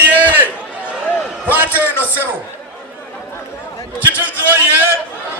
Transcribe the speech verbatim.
Kwate no sebo. Kituzzo ye